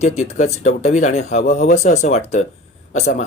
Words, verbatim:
ते तितकंच टवटवीत आणि हवं हवंसं असं वाटतं, असा